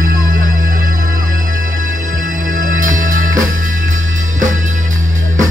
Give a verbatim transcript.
(no speech)